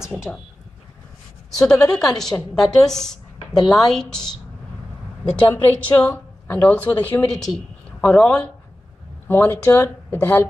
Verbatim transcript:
return. So the weather condition, that is the light, the temperature and also the humidity, are all monitored with the help